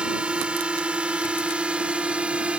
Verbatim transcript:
(no speech)